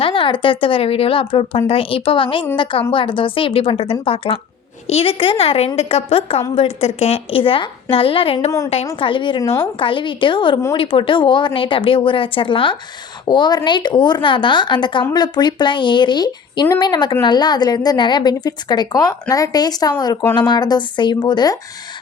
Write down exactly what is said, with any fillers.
நான் அடுத்தடுத்து வர வீடியோவில் அப்லோட் பண்ணுறேன். இப்போ வாங்க இந்த கம்பு அடை தோசை எப்படி பண்ணுறதுன்னு பார்க்கலாம். இதுக்கு நான் ரெண்டு கப்பு கம்பு எடுத்திருக்கேன். இதை நல்லா ரெண்டு மூணு டைம் கழுவிடணும். கழுவிட்டு ஒரு மூடி போட்டு ஓவர் நைட் அப்படியே ஊற வச்சிடலாம். ஓவர் நைட் ஊறினா தான் அந்த கம்பில் புளிப்பெலாம் ஏறி இன்னுமே நமக்கு நல்லா அதிலேருந்து நிறையா பெனிஃபிட்ஸ் கிடைக்கும். நல்லா டேஸ்ட்டாகவும் இருக்கும் நம்ம அடை தோசை செய்யும்போது.